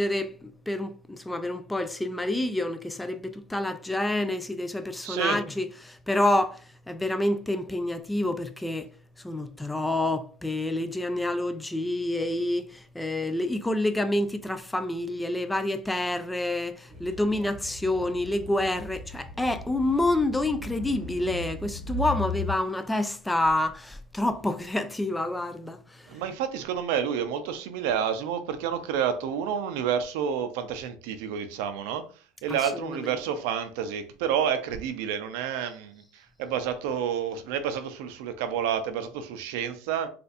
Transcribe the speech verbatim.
Per un, insomma, per un po' il Silmarillion, che sarebbe tutta la genesi dei suoi personaggi, sì. Però è veramente impegnativo perché sono troppe le genealogie, i, eh, le, i collegamenti tra famiglie, le varie terre, le dominazioni, le guerre, cioè è un mondo incredibile. Quest'uomo aveva una testa troppo creativa, guarda. Ma infatti secondo me lui è molto simile a Asimov, perché hanno creato uno un universo fantascientifico, diciamo, no? E l'altro un universo fantasy, che però è credibile, non è, è basato, non è basato sul- sulle cavolate, è basato su scienza